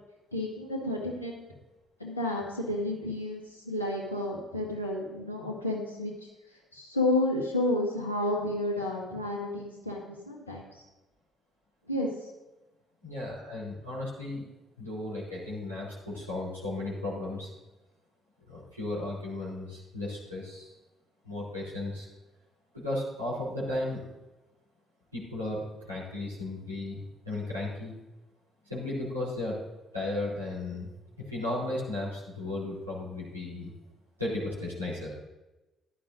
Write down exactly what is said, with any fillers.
taking a thirty minute nap suddenly feels like a federal, you know, offense, which so shows how weird our priorities can be sometimes. Yes. Yeah, and honestly, though, like I think naps could solve so many problems. You know, fewer arguments, less stress, more patience. Because half of the time, people are cranky simply. I mean, cranky simply because they are tired. And if we normalize naps, the world would probably be thirty percent nicer.